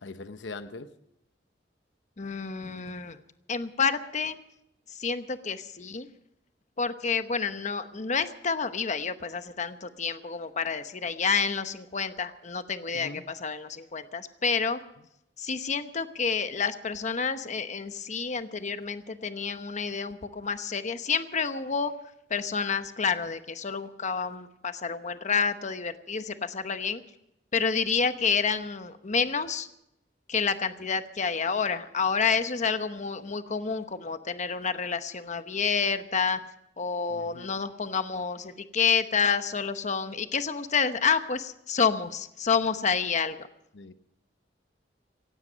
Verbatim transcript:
A diferencia de antes. Mm, en parte siento que sí, porque bueno, no, no estaba viva yo pues hace tanto tiempo como para decir allá en los cincuenta, no tengo idea de qué Ujú. pasaba en los cincuenta, pero sí siento que las personas eh, en sí anteriormente tenían una idea un poco más seria. Siempre hubo personas, claro, de que solo buscaban pasar un buen rato, divertirse, pasarla bien, pero diría que eran menos que la cantidad que hay ahora. Ahora eso es algo muy, muy común, como tener una relación abierta o Ujú. no nos pongamos etiquetas, solo son, ¿y qué son ustedes? Ah, pues somos, somos ahí algo. Sí.